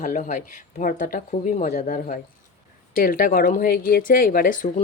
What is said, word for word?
ভালো হয়, ভর্তাটা খুবই মজাদার হয়। তেলটা গরম হয়ে গিয়েছে, এবারে শুকনো